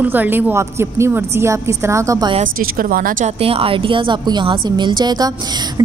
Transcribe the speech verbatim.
कर लें, वो आपकी अपनी मर्ज़ी है, आप किस तरह का बाया स्टिच करवाना चाहते हैं, आइडियाज़ आपको यहाँ से मिल जाएगा।